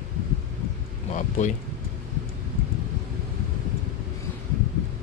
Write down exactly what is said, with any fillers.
Maapoy.